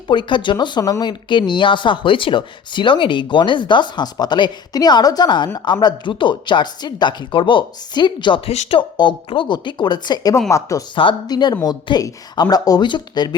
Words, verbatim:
পরীক্ষার জন্য সোনামকে নিয়ে আসা হয়েছিল শিলংয়েরই গণেশ দাস হাসপাতালে। তিনি আরও জানান, আমরা দ্রুত চার্জশিট দাখিল করব। সিট যথেষ্ট অগ্রগতি করেছে এবং মাত্র সাত দিনের মধ্যেই আমরা অভিযুক্তদের